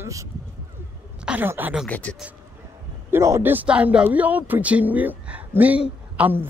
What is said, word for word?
I don't, I don't get it. You know, this time that we all preaching, we, me, I'm